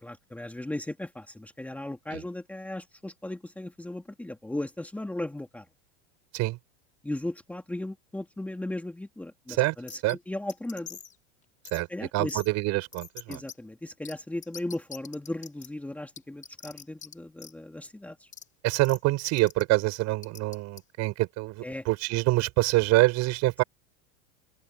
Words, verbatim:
Claro que também às vezes nem sempre é fácil, mas se calhar há locais onde até as pessoas podem conseguem fazer uma partilha. Pô, eu esta semana eu levo o meu carro. Sim, E os outros quatro iam todos no me na mesma viatura. Na certo, semana seguinte certo, iam alternando. Se certo. E calhar com acaba por isso dividir as contas, não é? exatamente, e se calhar seria também uma forma de reduzir drasticamente os carros dentro da da da das cidades. Essa não conhecia, por acaso essa não não quem que então É, por X números de passageiros existem